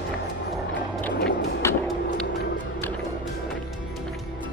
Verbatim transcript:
(no speech)